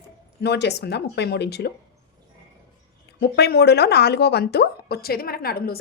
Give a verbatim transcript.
Note చేసుకుందాం. ముప్పై మూడు ఇంచులు. ముప్పై మూడులో నాలుగో వంతు వచ్చేది మనకు నడుము లూజ్.